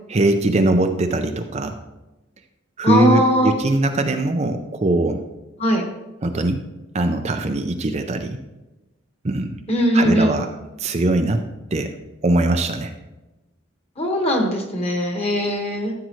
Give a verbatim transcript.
平気で登ってたりとか、冬あ雪ん中でも、こう、あ、はい。ほんとに、あの、タフに生きれたり、うん、うんう彼らんうん。は強いなって思いましたね。そうなんですね。へえ。